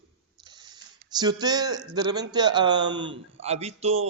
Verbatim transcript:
Si usted de repente um, ha visto